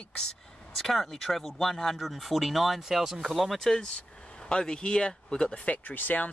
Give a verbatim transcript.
It's currently travelled one hundred forty-nine thousand kilometres. Over here we've got the factory sound